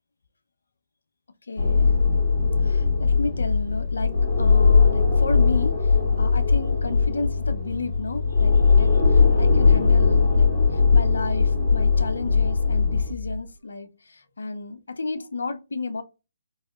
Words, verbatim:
Okay, let me tell you, like uh, like for me, uh, I think confidence is the belief, no, like that I can handle like my life, my challenges and decisions, like, and I think it's not being about